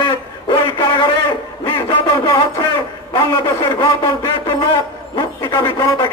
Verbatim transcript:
ওই কারাগারে নির্যাতন হচ্ছে বাংলাদেশের গণতন্ত্রের জন্য মুক্তিকামী জনতাকে